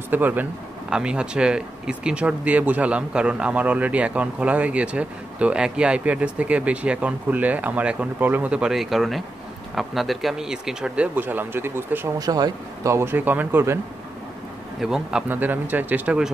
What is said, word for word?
বুঝতে পারবেন আমি হচ্ছে স্ক্রিনশট দিয়ে বুঝালাম, কারণ আমার অলরেডি অ্যাকাউন্ট খোলা হয়ে গিয়েছে। তো একই আইপি অ্যাড্রেস থেকে বেশি অ্যাকাউন্ট খুললে আমার অ্যাকাউন্টে প্রবলেম হতে পারে, এই কারণে আপনাদেরকে আমি স্ক্রিনশট দিয়ে বুঝালাম। যদি বুঝতে সমস্যা হয় তো অবশ্যই কমেন্ট করবেন, এবং আপনাদের আমি চেষ্টা করি